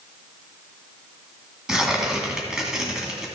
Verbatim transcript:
(no speech)